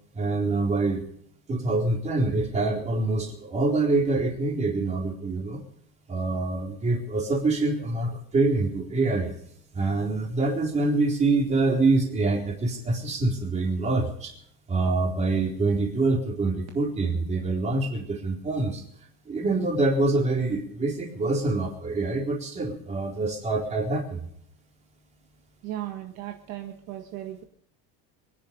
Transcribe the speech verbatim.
and uh, by two thousand ten it had almost all the data it needed in order to you know uh, give a sufficient amount of training to A I, and that is when we see the these A I assist- assistants being launched. Uh, by twenty twelve to twenty fourteen, they were launched with different phones. Even though that was a very basic version of A I, but still, uh, the start had happened. Yeah, at that time it was very good.